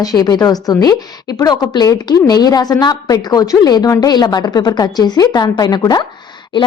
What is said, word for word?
Shape అయితే వస్తుంది. ఇప్పుడు ఒక ప్లేట్ కి నెయ్యి రాసన పెట్టుకోవచ్చు, లేదు అంటే ఇలా బటర్ పేపర్ కట్ చేసి దానిపైన కూడా ఇలా